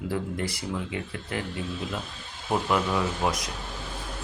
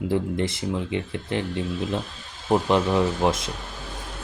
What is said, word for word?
কিন্তু দেশি মুরগির ক্ষেত্রে ডিমগুলো পরপরভাবে বসে।